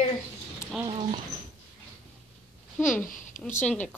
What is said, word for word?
Oh. Hmm. It's in the